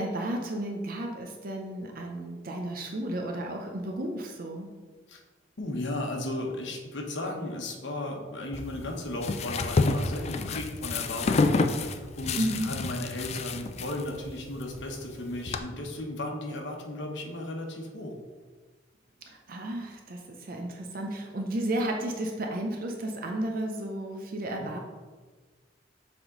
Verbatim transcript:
Erwartungen gab es denn an deiner Schule oder auch im Beruf so? Uh, ja, also ich würde sagen, es war eigentlich meine ganze Laufbahn war immer sehr geprägt von Erwartungen. Und gerade Mhm. meine Eltern wollen natürlich nur das Beste für mich und deswegen waren die Erwartungen, glaube ich, immer relativ hoch. Ach, das ist ja interessant. Und wie sehr hat dich das beeinflusst, dass andere so viele Erwartungen